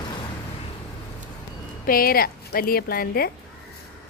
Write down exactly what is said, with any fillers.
പേര വലിയ പ്ലാന്റ്.